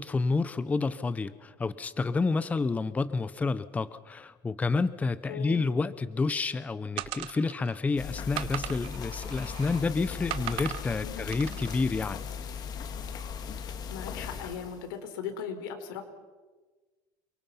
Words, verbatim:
تطفوا النور في الأوضة الفاضية، أو تستخدموا مثلًا لمبات موفّرة للطاقة، وكمان ت تقليل وقت الدُش أو إنِّك تقفلي الحنفية أثناء غسل الأس الأسنان ده بيفرق من غير ت تغيير كبير يعني. معاك حق، هي المنتجات الصديقة للبيئة بصراحة